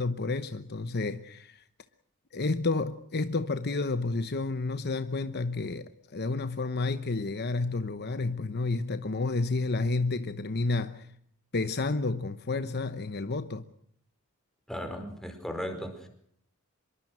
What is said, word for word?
por eso. Entonces, estos, estos partidos de oposición no se dan cuenta que de alguna forma hay que llegar a estos lugares, pues, ¿no? Y está, como vos decís, es la gente que termina pesando con fuerza en el voto. Claro, es correcto.